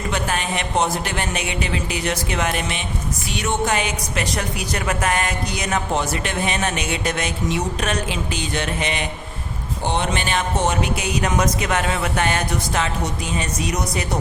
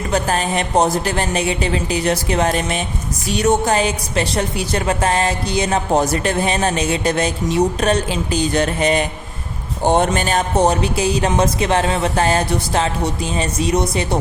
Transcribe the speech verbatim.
बताए हैं positive and negative integers के बारे में। ज़ीरो का एक स्पेशल फीचर बताया कि ये ना पॉजिटिव है ना नेगेटिव है, एक न्यूट्रल इंटीजर है। और मैंने आपको और भी कई नंबर्स के बारे में बताया जो स्टार्ट होती हैं ज़ीरो से, तो